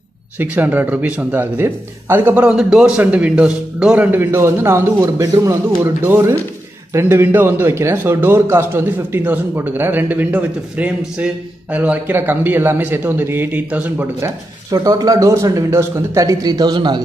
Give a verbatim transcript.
Six hundred rupees வந்து ஆகுது. அதுக்கப்புறம் வந்து doors and Windows. Door and window வந்து நான் வந்து ஒரு பெட்ரூமில் வந்து ஒரு டோரு ரெண்டு விண்டோ வந்து வைக்கிறேன். ஸோ டோர் காஸ்ட் வந்து ஃபிஃப்டீன் தௌசண்ட் போட்டுக்கிறேன். ரெண்டு விண்டோ வித் ஃப்ரேம்ஸு அதில் வைக்கிற கம்பி எல்லாமே சேர்த்து வந்து ஒரு எயிட்டி தௌசண்ட் போட்டுக்கிறேன். ஸோ டோட்டலாக டோர்ஸ் அண்ட் விண்டோஸ்க்கு வந்து தேர்ட்டி த்ரீ தௌசண்ட் ஆகுது.